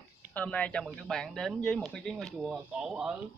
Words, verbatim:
Hôm nay chào mừng các bạn đến với một cái chuyến ngôi chùa cổ ở